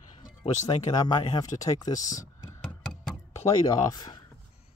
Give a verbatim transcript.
was thinking I might have to take this plate off